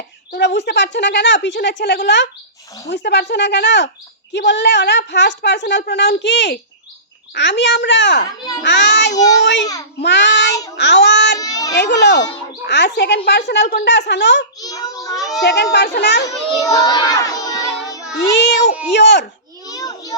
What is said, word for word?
তোমরা বুঝতে পারছো না কেন পিছনের ছেলেগুলো বুঝতে পারছো না কেন কি বললে ওরা ফার্স্ট পার্সোনাল প্রোনাউন কি আমি আমরা আই উই মাই আওয়ার এগুলো আর সেকেন্ড পার্সোনাল কোনটা সানো সেকেন্ড পার্সোনাল ইউ ইয়োর